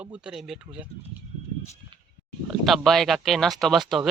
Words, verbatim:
કબૂતરે બેઠું છે. અલ્તાફભાઈ કાંઈ નાસ્તો બાસ્તો